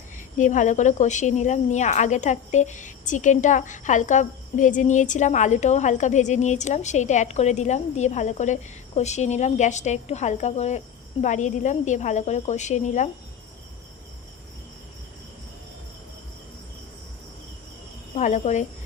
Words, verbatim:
দিয়ে ভালো করে কষিয়ে নিলাম। নিয়ে আগে থাকতে চিকেনটা হালকা ভেজে নিয়েছিলাম, আলুটাও হালকা ভেজে নিয়েছিলাম, সেইটা অ্যাড করে দিলাম। দিয়ে ভালো করে কষিয়ে নিলাম। গ্যাসটা একটু হালকা করে বাড়িয়ে দিলাম, দিয়ে ভালো করে কষিয়ে নিলাম। ভালো করে